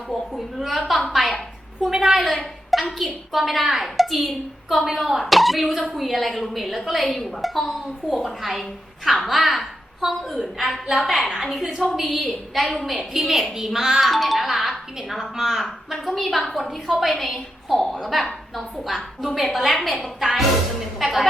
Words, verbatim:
หัวคุยแล้วตอนไปอ่ะพูดไม่ได้เลยอังกฤษก็ไม่ได้จีนก็ไม่รอดไม่รู้จะคุยอะไรกับรูมเมทแล้วก็เลยอยู่แบบห้องคู่กับคนไทยถามว่าห้องอื่นอ่ะแล้วแต่นะอันนี้คือโชคดีได้รูมเมทพี่เมทดีมากพี่เมทน่ารักพี่เมทน่ารักมากมันก็มีบางคนที่เข้าไปในหอแล้วแบบน้องฝึกอ่ะรูมเมทตอนแรกเมทตกใจแต่ก็